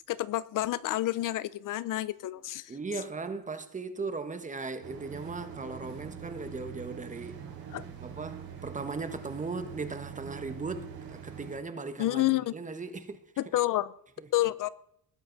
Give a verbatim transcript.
ketebak banget alurnya kayak gimana gitu loh. Iya kan, pasti itu romance ya, intinya mah kalau romance kan gak jauh-jauh dari apa, pertamanya ketemu di tengah-tengah ribut, ketiganya balikan lagi, Mm-mm, ya nggak sih? betul, betul kok.